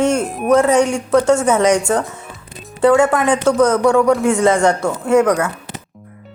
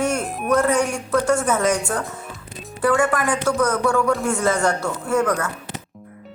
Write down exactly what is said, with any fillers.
वर राहील इतपतच घालायचं, तेवढ्या पाण्यात तो ब बरोबर भिजला जातो. हे बघा.